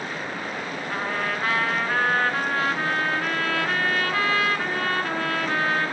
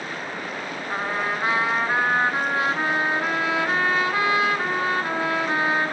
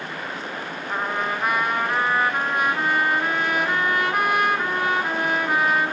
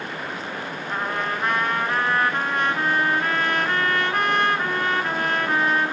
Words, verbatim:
(no speech)